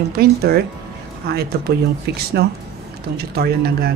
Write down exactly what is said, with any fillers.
yung pointer. Uh, ito po yung fix, no? Itong tutorial na gagawin.